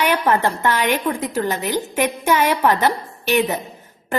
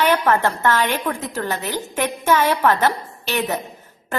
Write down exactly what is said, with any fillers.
പദം താഴെ കൊടുത്തിട്ടുള്ളതിൽ തെറ്റായ പദം ഏത്?